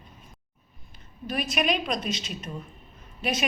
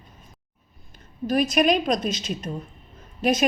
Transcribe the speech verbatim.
দুই ছেলেই প্রতিষ্ঠিত। দেশে